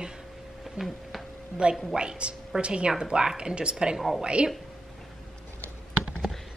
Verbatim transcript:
like white. We're taking out the black and just putting all white.